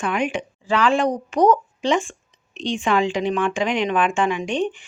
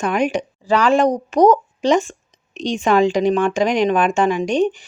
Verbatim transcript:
Salt, రాళ్ళ ఉప్పు plus ఈ సాల్ట్ని మాత్రమే నేను వాడతానండి.